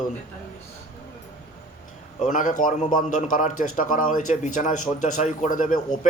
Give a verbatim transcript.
ওনাকে কর্মবন্ধন করার চেষ্টা করা হয়েছে, বিছানায় শয্যাশায়ী করে দেবে, ওপেন